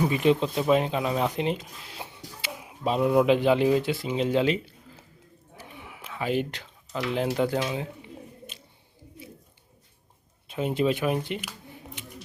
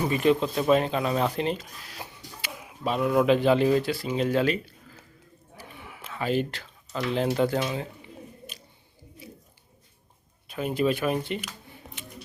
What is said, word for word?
Video করতে পারিনি কারণ আমি আসিনি। বারো রডের জালি হয়েছে, সিঙ্গেল জালি, হাইট আর লেন্থ আছে আমাদের ছয় ইঞ্চি বাই ছয় ইঞ্চি।